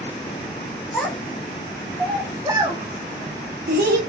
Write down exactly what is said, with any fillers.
Go! Go!